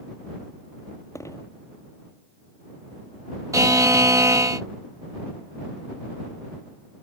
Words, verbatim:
(no speech)